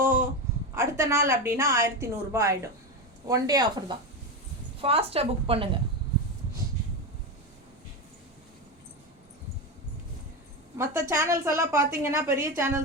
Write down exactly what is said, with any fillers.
அடுத்த நாள் அப்படின்னா ஆயிரத்தி நூறுரூபா ஆகிடும். ஒன் டே ஆஃபர் தான், ஃபாஸ்ட்டாக புக் பண்ணுங்கள். மற்ற சேனல்ஸ் எல்லாம் பார்த்தீங்கன்னா பெரிய சேனல்